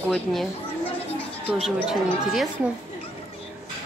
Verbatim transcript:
Сегодня тоже очень интересно.